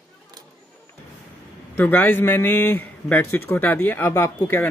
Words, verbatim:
तो गाइज मैंने bat switch को हटा दिया। अब आपको क्या करना